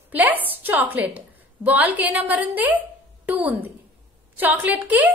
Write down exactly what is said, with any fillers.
Plus chocolate. Ball కి ఏ number ఉంది? Two ఉంది. చాక్లెట్ కి